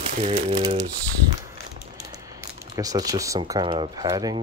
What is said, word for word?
Here is, I guess that's just some kind of padding.